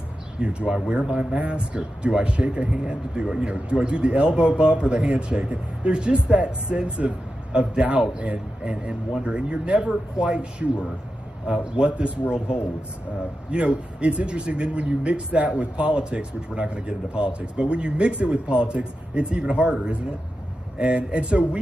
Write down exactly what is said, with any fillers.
You know, do I wear my mask, or do I shake a hand? Do I, you know, do I do the elbow bump or the handshake? And there's just that sense of, of doubt and, and, and wonder, and you're never quite sure uh, what this world holds. Uh, you know, it's interesting then when you mix that with politics, which we're not going to get into politics, but when you mix it with politics, it's even harder, isn't it? And, and so we